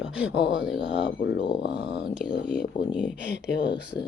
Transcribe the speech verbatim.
어, 내가 물로 왕께서 예본이 되었으니